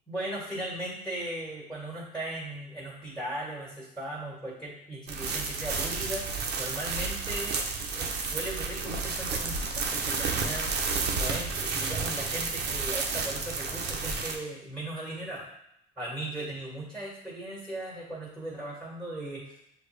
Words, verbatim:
Bueno, finalmente, cuando uno está en, en hospitales o en CESFAM o en cualquier institución que sea pública, normalmente suele ocurrir como que son recursos, porque al final no es, digamos, la gente que opta por esos recursos gente menos adinerada. A mí yo he tenido muchas experiencias eh, cuando estuve trabajando de